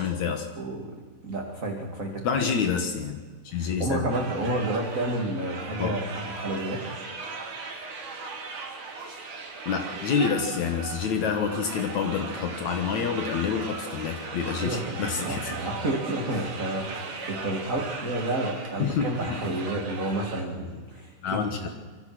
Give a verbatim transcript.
ممتاز. لا فايتك فايتك. بعد جيلي بس يعني. جيلي. عمرك عملت عمرك جربت تعمل حلويات؟ لا جيلي بس يعني، بس الجيلي ده هو كيس كده باودر بتحطه عليه ميه وبتقلبه وتحطه في الثلاجه بيبقى جيلي بس كده. انت بتحط لا لا عندك كام حلويات اللي هو مثلا عملت